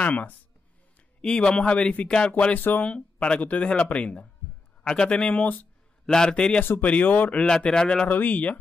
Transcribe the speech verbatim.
ramas. Y vamos a verificar cuáles son para que ustedes se la aprendan. Acá tenemos la arteria superior lateral de la rodilla.